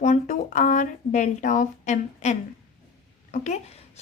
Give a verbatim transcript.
one two r delta of mn. Okay,